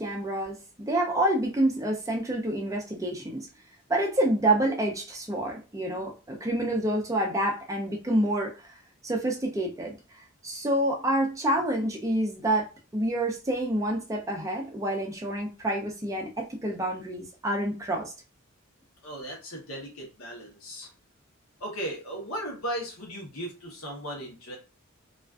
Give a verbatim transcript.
cameras, they have all become uh, central to investigations. But it's a double edged sword, you know. Criminals also adapt and become more sophisticated. So, our challenge is that we are staying one step ahead while ensuring privacy and ethical boundaries aren't crossed. Oh, that's a delicate balance. Okay, uh, what advice would you give to someone inter-